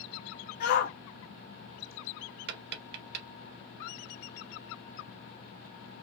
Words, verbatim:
(no speech)